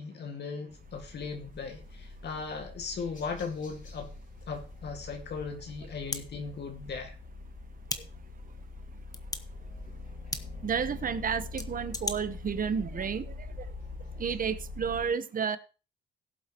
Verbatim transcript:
a milk a flavored by. Uh, so what about uh, uh, uh, psychology? Are anything good there? There is a fantastic one called Hidden Brain. It explores the